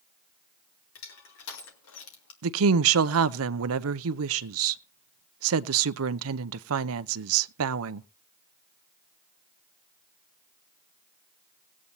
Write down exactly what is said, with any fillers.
"The king shall have them whenever he wishes," said the superintendent of finances, bowing.